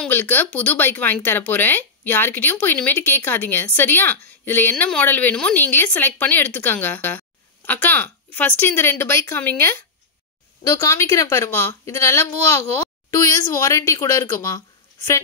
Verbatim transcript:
உங்களுக்கு புது பைக் வாங்கி தர போறேன். யார்கிட்டயும் போய் இனிமேட்டு கேட்காதீங்க, சரியா? இதுல என்ன மாடல் வேணுமோ நீங்களே செலக்ட் பண்ணி எடுத்துக்கோங்க. அக்கா, ஃபர்ஸ்ட் இந்த ரெண்டு பைக் காமிங்க. இதோ காமிக்கிறேன் பாருமா. இது நல்லா மூவ் ஆகும். டூ இயர்ஸ் வாரண்டி கூட இருக்குமா.